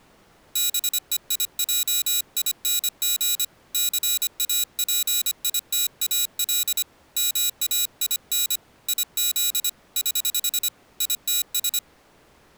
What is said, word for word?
(no speech)